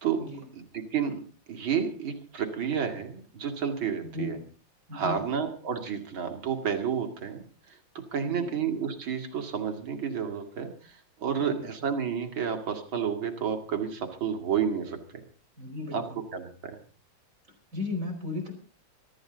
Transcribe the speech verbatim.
तो जी। लेकिन ये एक प्रक्रिया है जो चलती रहती है। जी। हारना और जीतना दो पहलू होते हैं, तो कहीं न कहीं उस चीज़ को समझने की ज़रूरत है और ऐसा नहीं है कि आप असफल हो गए तो आप कभी सफल हो ही नहीं सकते। जी, बिल्कुल। आपको क्या लगता है? जी, जी, मैं पूरी त